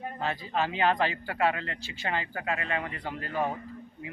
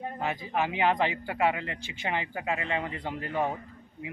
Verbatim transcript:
माझी आम्ही आज आयुक्त कार्यालयात शिक्षण आयुक्त कार्यालयामध्ये जमलेलो आहोत.